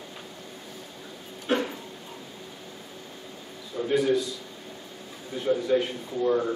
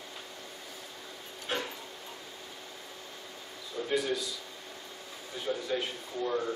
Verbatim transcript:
So this is visualization for